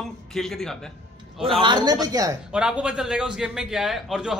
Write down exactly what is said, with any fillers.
हम खेल के दिखाते हैं और हारने पे क्या है और आपको पता चल जाएगा उस गेम में क्या है और जो